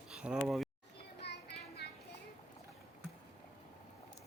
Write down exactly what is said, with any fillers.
खराब